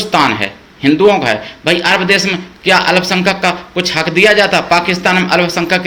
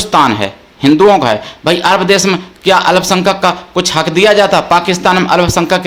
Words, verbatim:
हिंदुस्तान है, हिंदुओं का है। भाई अरब देश में क्या अल्पसंख्यक का कुछ हक दिया जाता? पाकिस्तान में अल्पसंख्यक